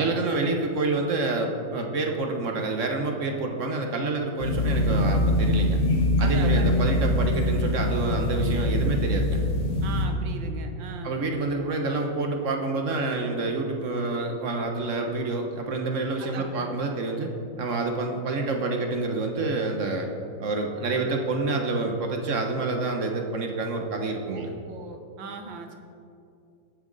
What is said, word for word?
கல்லழகர் வெளிய கோயில் வந்து பேர் போட்டுருக்க மாட்டாங்க. அது வேற என்னமோ பேர் போட்டுருப்பாங்க. அந்த கல்லழகர் கோயில் சொன்னா எனக்கு அப்ப தெரியலைங்க. அதே மாதிரி அந்த பதினெட்டாம் படிக்கட்டுன்னு சொல்லிட்டு அது அந்த விஷயம் எதுவுமே தெரியாதுங்க. ஆ புரியுதுங்க. ஆ. அப்புறம் வீட்டுக்கு வந்ததுக்கப்புறம் இதெல்லாம் போட்டு பார்க்கும்போது தான் இந்த யூடியூப் அதில் வீடியோ அப்புறம் இந்த மாதிரி எல்லாம் விஷயங்கள் பார்க்கும்போது தான் தெரியுது. நம்ம அது வந்து பதினெட்டாம் படிக்கட்டுங்கிறது வந்து அந்த ஒரு நிறைய பேத்த கொன்னு அதில புதைச்சு அது மேல தான் அந்த இது பண்ணியிருக்காங்க ஒரு கதை இருக்குங்க. ஓ! ஆஹா.